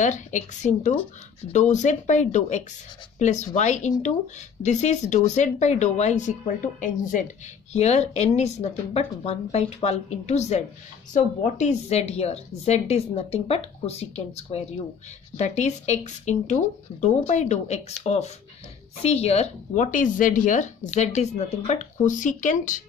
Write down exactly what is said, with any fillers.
x into dou z by dou x plus y into this is dou z by dou y is equal to nz. Here n is nothing but one by twelve into z. So what is z here? Z is nothing but cosecant square u. That is x into dou by dou x of, see here, what is z here? Z is nothing but cosecant